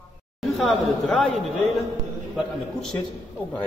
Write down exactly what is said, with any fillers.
Nu gaan we de draaiende delen wat aan de koets zit ook nog even.